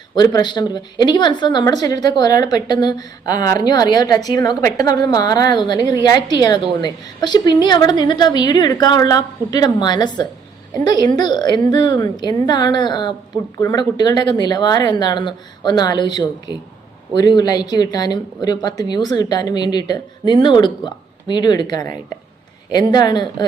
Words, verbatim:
ഒരു പ്രശ്നം വരുമ്പോൾ എനിക്ക് മനസ്സിലാവും നമ്മുടെ ശരീരത്തൊക്കെ ഒരാൾ പെട്ടെന്ന് അറിഞ്ഞോ അറിയാതെ ടച്ച് ചെയ്യുമ്പോൾ നമുക്ക് പെട്ടെന്ന് അവിടെ നിന്ന് മാറാനാണ് തോന്നുന്നത്, അല്ലെങ്കിൽ റിയാക്ട് ചെയ്യാനാണ് തോന്നുന്നത്. പക്ഷെ പിന്നെ അവിടെ നിന്നിട്ട് ആ വീഡിയോ എടുക്കാനുള്ള കുട്ടിയുടെ മനസ്സ് എന്ത് എന്ത് എന്ത് എന്താണ് നമ്മുടെ കുട്ടികളുടെയൊക്കെ നിലവാരം എന്താണെന്ന് ഒന്ന് ആലോചിച്ച് നോക്കി. ഒരു ലൈക്ക് കിട്ടാനും ഒരു പത്ത് വ്യൂസ് കിട്ടാനും വേണ്ടിയിട്ട് നിന്ന് കൊടുക്കുക വീഡിയോ എടുക്കാനായിട്ട്. എന്താണ്